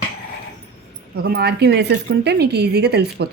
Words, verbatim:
ఒక మార్కింగ్ వేసేసుకుంటే మీకు ఈజీగా తెలిసిపోతుంది.